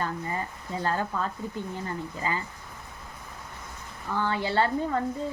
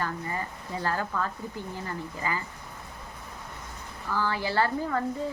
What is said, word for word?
எல்லாரும் பார்த்துருப்பீங்கன்னு நினைக்கிறேன். எல்லாருமே வந்து